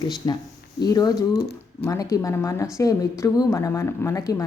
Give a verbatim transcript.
కృష్ణ. ఈరోజు మనకి మన మనసే మిత్రువు, మన మన మనకి మన